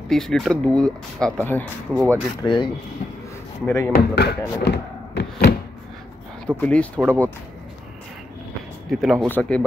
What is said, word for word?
तीस लीटर दूध आता है, वो वाली ट्रे है ये, मेरा ये मतलब था कहने का। तो प्लीज़ थोड़ा बहुत जितना हो सके